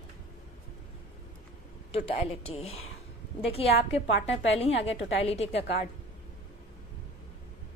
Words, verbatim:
Totality, देखिए आपके partner पहले ही आ गया टोटलिटी का कार्ड।